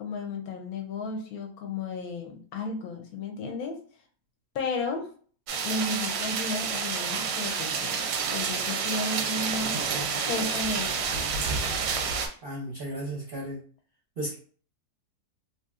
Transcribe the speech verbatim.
como de montar un negocio, como de algo, ¿sí me entiendes? Pero necesito ayuda también, porque entonces quiero una cosa. Ah, muchas gracias, Karen. Pues